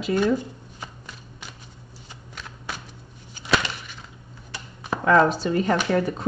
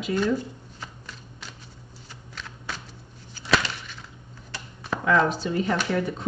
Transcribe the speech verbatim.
you. Wow, so we have here the